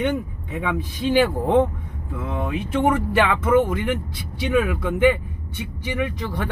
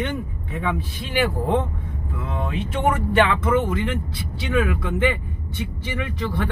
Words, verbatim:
는 배감 시내고 어, 이쪽으로 이제 앞으로 우리는 직진을 할 건데 직진을 쭉 하다